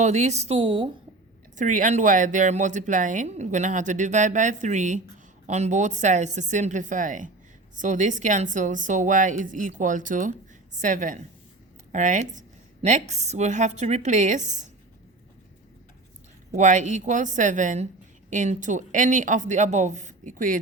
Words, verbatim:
Now these two, three and y, they are multiplying. We're going to have to divide by three on both sides to simplify. So this cancels, so y is equal to seven. All right. Next, we'll have to replace y equals seven into any of the above equations.